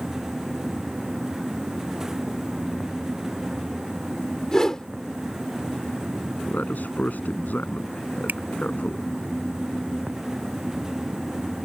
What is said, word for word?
Let us first examine the head carefully.